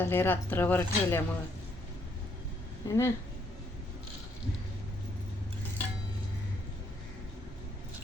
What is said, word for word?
झाले रात्रभर ठेवल्यामुळं है ना.